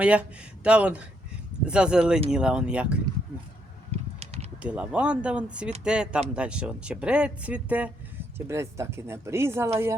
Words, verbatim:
Моя, та вон зазеленіла он як. Тут і лаванда вон цвіте, там далі вон чебрець цвіте. Чебрець так і не обрізала я.